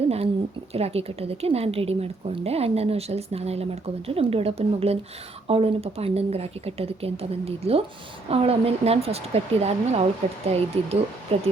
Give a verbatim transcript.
ನಾನು ರಾಖಿ ಕಟ್ಟೋದಕ್ಕೆ ನಾನು ರೆಡಿ ಮಾಡಿಕೊಂಡೆ. ಅಣ್ಣನೂ ಅಷ್ಟರಲ್ಲಿ ಸ್ನಾನ ಎಲ್ಲ ಮಾಡ್ಕೊಬಂದರು. ನಮ್ಮ ದೊಡ್ಡಪ್ಪನ ಮಗಳೂ ಅವಳು ಪಾಪ ಅಣ್ಣನಿಗೆ ರಾಖಿ ಕಟ್ಟೋದಕ್ಕೆ ಅಂತ ಬಂದಿದ್ಲು. ಅವಳು ಆಮೇಲೆ ನಾನು ಫಸ್ಟ್ ಕಟ್ಟಿದಾದ್ಮೇಲೆ ಅವಳು ಕಟ್ತಾ ಇದ್ದಿದ್ದು ಪ್ರತಿ